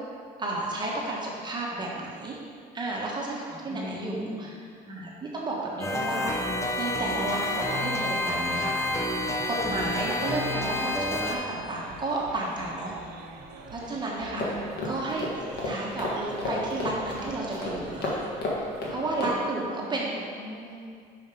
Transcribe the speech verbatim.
อ่า ใช้ประกันสุขภาพแบบไหน อา แล้วเขาใช้ของที่ไหนอยู่ อ่า นี่ต้องบอกแบบนี้นะว่า ในแต่ละรัฐของประเทศเยอรมันน่ะค่ะ กฎหมายแล้วก็เรื่องการรับรองสุขภาพต่าง ๆ ก็ต่างกันเนาะ เพราะฉะนั้นน่ะค่ะ ก็ให้สุดท้ายเราไปที่รัฐนั้นที่เราจะไปอยู่ เพราะว่ารัฐอื่นก็เป็น